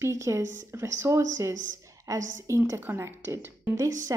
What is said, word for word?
because resources as interconnected. In this